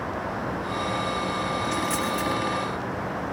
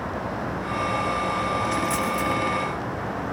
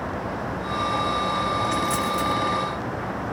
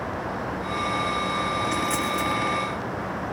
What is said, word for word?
(no speech)